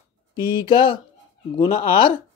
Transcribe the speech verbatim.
P का गुना are